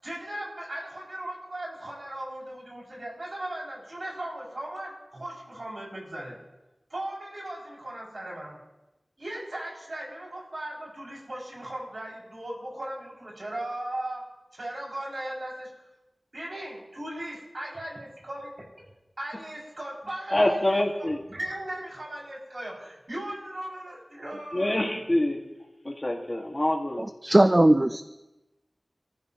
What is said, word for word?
جدی دارم اگه خود یه رومان میگه از خانه را آورده بودی اون سری بذار ببندم جون ساموئل ساموئل خوش میخوام بهت بگذره فامیلی بازی میکنن سر من یه تک رای ببین گفت فردا تو لیست باشی میخوام رای دو بکنم بیرون تو چرا چرا گار نیاد دستش ببین تو لیست اگر علی اسکای علی اسکای فقط نمیخوام علی اسکایو یالا بلدینا مرسی متشکرم محمد برو سلام دوست